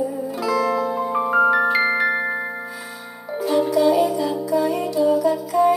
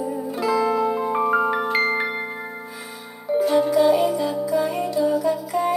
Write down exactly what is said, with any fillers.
가까이 가까이 더 가까이